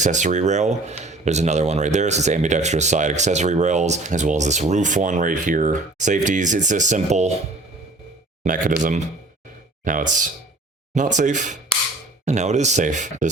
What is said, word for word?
accessory rail. There's another one right there. It says ambidextrous side accessory rails, as well as this roof one right here. Safeties, it's a simple mechanism. Now it's not safe, and now it is safe. This